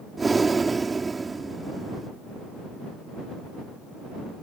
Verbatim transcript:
(no speech)